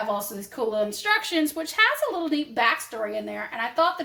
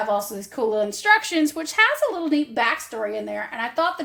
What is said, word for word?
have also these cool little instructions, which has a little neat backstory in there. And I thought the